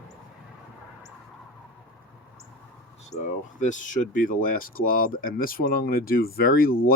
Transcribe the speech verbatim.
So this should be the last glob, and this one I'm going to do very light.